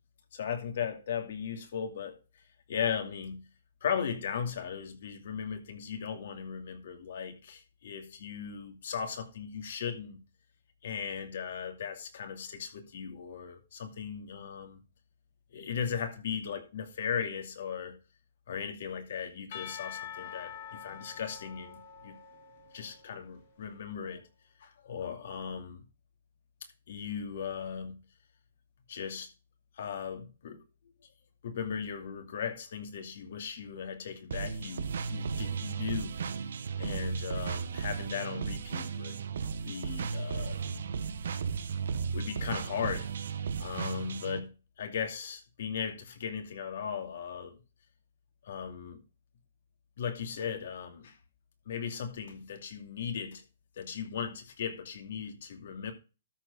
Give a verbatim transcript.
So I think that that would be useful. But yeah, I mean, probably the downside is be remember things you don't want to remember, like if you saw something you shouldn't, and uh, that's kind of sticks with you, or something. Um, it doesn't have to be like nefarious or or anything like that. You could have saw something that you found disgusting and you just kind of remember it, or um, you uh, just uh, re- remember your regrets, things that you wish you had taken back, you, you didn't do, and um, having that on repeat would be uh, would be kind of hard. Um, but I guess being able to forget anything at all, uh, um, like you said, um, maybe something that you needed, that you wanted to forget, but you needed to remember